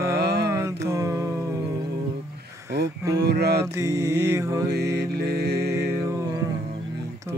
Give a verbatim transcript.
অপরাধী হইলে